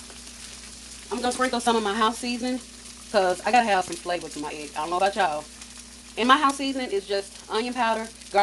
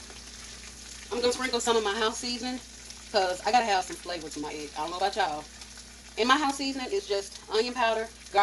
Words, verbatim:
I'm going to sprinkle some of my house seasoning because I got to have some flavor to my egg. I don't know about y'all. And my house seasoning is just onion powder, garlic